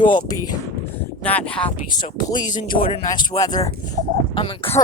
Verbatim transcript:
you will be not happy. So please enjoy the nice weather. I'm encouraged.